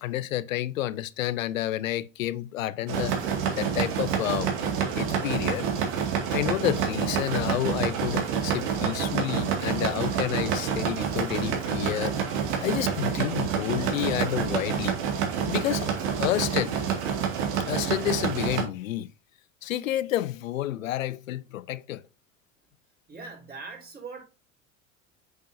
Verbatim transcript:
understand, trying to understand, and uh, when I came to attend the, that type of uh, age period, I know the reason how I could sit peacefully and uh, how can I study without any fear. I just breathe boldly and widely because her strength, her strength is behind me. She created the wall where I felt protected. Yeah, that's what